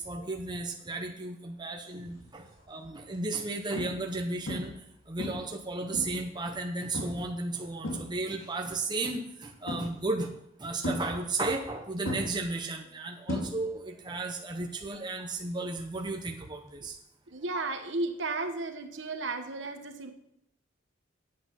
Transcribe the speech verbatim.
forgiveness, gratitude, compassion. Um, in this way, the younger generation will also follow the same path, and then so on, then so on. So they will pass the same um, good uh, stuff, I would say, to the next generation. And also, it has a ritual and symbolism. What do you think about this? Yeah, it has a ritual as well as the